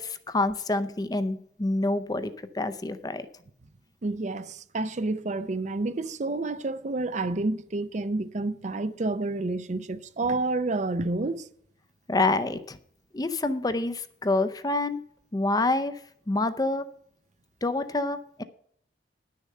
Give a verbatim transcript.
constantly and nobody prepares you for it. Yes, especially for women, because so much of our identity can become tied to our relationships or uh, roles. Right. Is somebody's girlfriend, wife, mother, daughter,